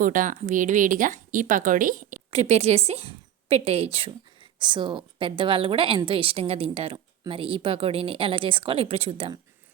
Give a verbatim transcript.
పూట వేడివేడిగా ఈ పకోడీ ప్రిపేర్ చేసి పెట్టేయచ్చు. సో పెద్దవాళ్ళు కూడా ఎంతో ఇష్టంగా తింటారు. మరి ఈ పకోడీని ఎలా చేసుకోవాలో ఇప్పుడు చూద్దాం.